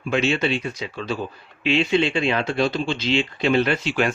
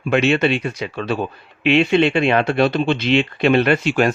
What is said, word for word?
बढ़िया तरीके से चेक करो। देखो ए से लेकर यहाँ तक गए, तुमको जी ए का क्या मिल रहा है, सीक्वेंस